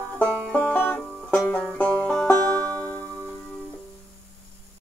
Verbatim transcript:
(no speech)